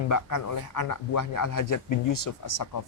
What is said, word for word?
ditembakkan oleh anak buahnya Al-Hajjaj bin Yusuf As-Saqafi.